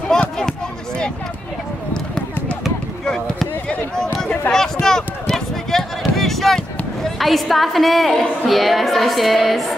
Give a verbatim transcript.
Marcus, focus in. Good. Get it moving faster. Yes, we get an appreciation. Are you spaffing it? Yes, there she is.